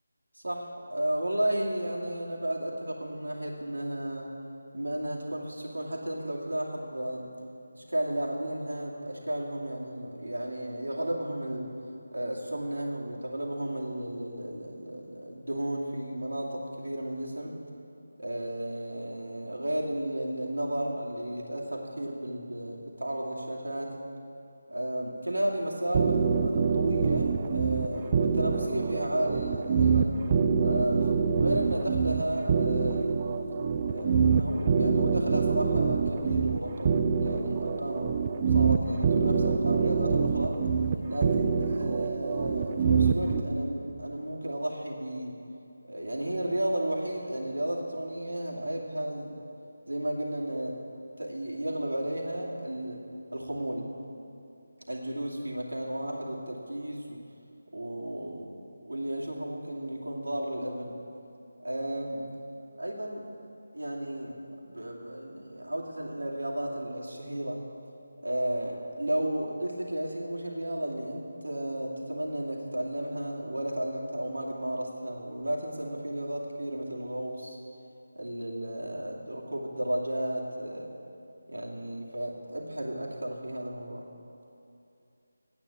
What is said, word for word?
صح. آه، والله يعني أنا بعد أتفق من ناحية أنها بما أنها تكون تكون حتى تلاحظ آه، أشكال اللاعبين أغلب أشكالهم يعني يعني يغلبهم ال- آه، السمنة وتغلبهم ال- الدهون في مناطق كثيرة من الجسم. آه، غير ال- ال- النظر اللي يتأثر كثير بالتعرض للشاشات. آه، كل هذه المسائل تقوي التنافسية على ال- فإن دخلها يكون دخلها طبعا كبير وخصوصا المنافسة الرياضية. لكن آه، في نفس الوقت أنا أنا ممكن أضحي ب يعني هي الرياضة الوحيدة الرياضات الإلكترونية عيبها زي ما قلنا إن ت- يغلب عليها ال- الخمول، الجلوس في مكان واحد والتركيز و... و... واللي أشوفه ممكن يكون ضار للعمل. أم، أيضا يعني ب... ب... عودة إلى الرياضات الصغيرة. أه، لو قلت لك يا ياسين وش الرياضة اللي أنت تتمنى إنك تتعلمها ولا تعلمتها أو ما قد مارستها، وما تنسى إنه في رياضات كثيرة مثل الغوص، ال- ال- ركوب الدراجات، أه، يعني فأبحر أكثر في هذا الموضوع.